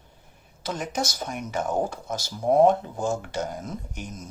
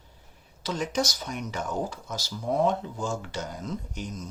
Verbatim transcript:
So let us find out a small work done in